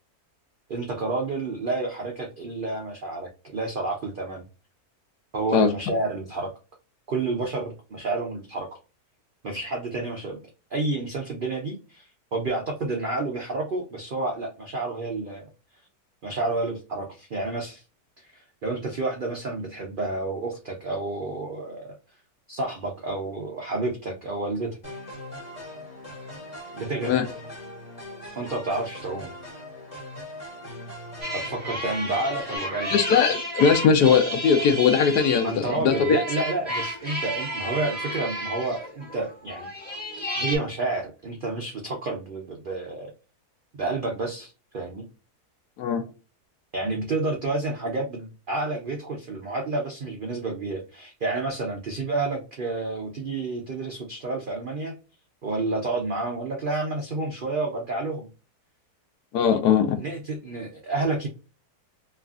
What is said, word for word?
انت كراجل لا يحركك الا مشاعرك، ليس العقل تماما. هو فعلا. المشاعر اللي بتحركك. كل البشر مشاعرهم اللي بتحركهم. مفيش حد تاني مشاعر. اي انسان في الدنيا دي هو بيعتقد ان عقله بيحركه، بس هو لا، مشاعره هي اللي مشاعره هي اللي بتحركه. يعني مثلا لو انت في واحده مثلا بتحبها، او اختك، او صاحبك، او حبيبتك، او والدتك، بتغرق تمام. وانت ما بتعرفش تعوم، هتفكر تعمل بعقلك ولا بعينك؟ بلاش لا بلاش ماشي، هو اوكي اوكي، هو ده حاجه تانية، ما انت ده راجل. طبيعي. لا لا لا، بس انت انت ما هو الفكره، ما هو انت يعني هي مشاعر. انت مش بتفكر ب... ب... ب... بقلبك بس، فاهمني؟ اه. يعني بتقدر توازن حاجات بت- عقلك بيدخل في المعادله بس مش بنسبه كبيره. يعني مثلا تسيب اهلك آه، وتيجي تدرس وتشتغل في المانيا، ولا تقعد معاهم؟ اقول لك لا يا عم، انا اسيبهم شويه وابقى ارجع لهم. اه اه اه. نقت... ن- اهلك